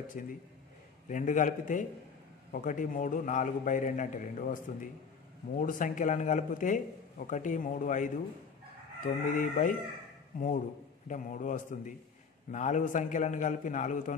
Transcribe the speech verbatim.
వచ్చింది. రెండు కలిపితే ఒకటి మూడు నాలుగు బై రెండు అంటే రెండు వస్తుంది. మూడు సంఖ్యలను కలిపితే ఒకటి మూడు ఐదు తొమ్మిది బై మూడు అంటే మూడు వస్తుంది. నాలుగు సంఖ్యలను కలిపి నాలుగుతో